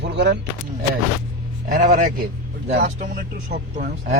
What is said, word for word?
ফুল করেন এই এনা আবার একে কাজটা মনে একটু শক্ত